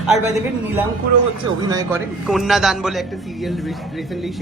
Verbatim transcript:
R by the way নীলাঙ্কুরও হচ্ছে অভিনয় করে, কন্যাদান বলে একটা সিরিয়াল রিসেন্টলি